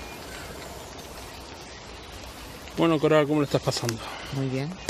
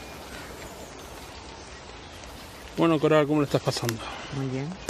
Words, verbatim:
Bueno, Coral, ¿cómo lo estás pasando? Muy bien.